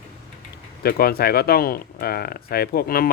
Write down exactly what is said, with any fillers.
แต่ก่อนใส่ก็ต้องอ่าใส่พวกน้ำ